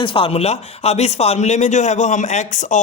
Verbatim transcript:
Formula. अब इस फार्मूले में जो है वो हम एक्स